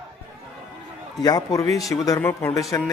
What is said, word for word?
यापूर्वी शिवधर्म फाउंडेशनने